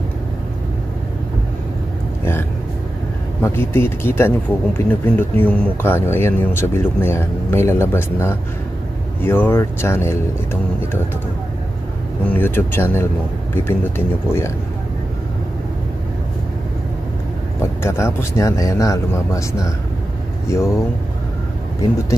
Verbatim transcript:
Yan. Makikita nyo po kung pinupindot nyo yung mukha nyo. Ayan yung sa bilog na yan. May lalabas na your channel. Itong ito, ito, ito. Yung YouTube channel mo. Pipindutin nyo po yan. Pagkatapos nyan, ayan na, lumabas na. Yung pindutin